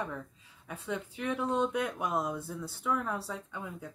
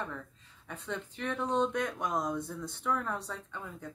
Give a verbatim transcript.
I flipped through it a little bit while I was in the store, and I was like, I want to get